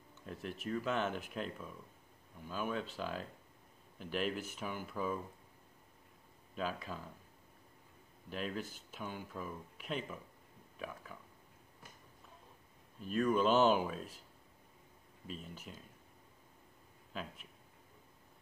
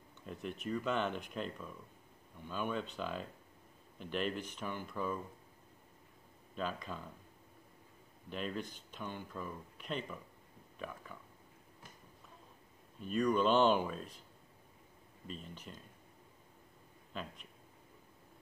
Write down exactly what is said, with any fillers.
is that you buy this capo on my website at davids tone pro dot com. davids tone pro capo dot com. You will always be in tune. Thank you.